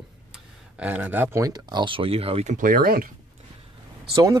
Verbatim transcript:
And at that point, I'll show you how we can play around. So in the